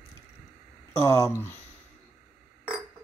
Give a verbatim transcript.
Um...